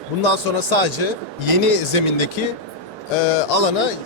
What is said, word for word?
Bundan sonra sadece yeni zemindeki e, alana